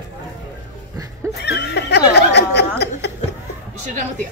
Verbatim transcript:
You should have done with the